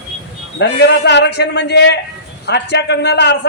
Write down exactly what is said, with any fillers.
धनगराचं आरक्षण म्हणजे आजच्या कंगनाला आरसा